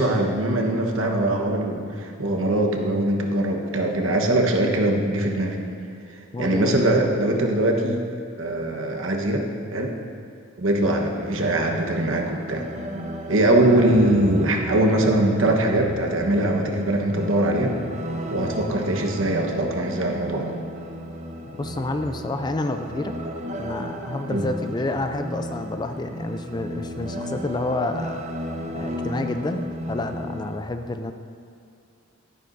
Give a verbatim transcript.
صحيح، بما اننا فتحنا على حوار المغامرات ولو إن انت تجرب بتاع كده، عايز اسالك سؤال كده جه في دماغي. يعني مثلا لو لو انت دلوقتي آه، على جزيره، حلو، وبقيت لوحدك مفيش اي حد تاني معاك وبتاع، ايه اول اول مثلا ثلاث حاجات هتعملها او هتيجي في بالك انت تدور عليها، وهتفكر تعيش ازاي او تتاقلم ازاي على الموضوع؟ بص يا معلم، الصراحة يعني أنا لو كبيرة أنا هفضل زي ما مم. تقول، أنا بحب أصلا أبقى لوحدي، يعني أنا مش من- مش من الشخصيات اللي هو اجتماعي جدا، فلا لا أنا بحب إن